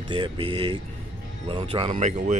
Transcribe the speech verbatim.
That big, but I'm trying to make them well.